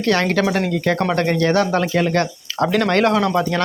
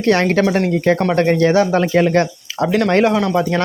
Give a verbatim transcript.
என்கிட்ட மட்டும் நீங்கள் கேட்க மாட்டேங்கிறீங்க, எதாக இருந்தாலும் கேளுங்க அப்படின்னு மயிலோகனம் பார்த்தீங்கன்னா